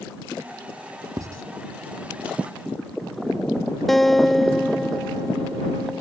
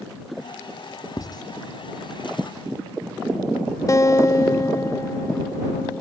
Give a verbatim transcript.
(no speech)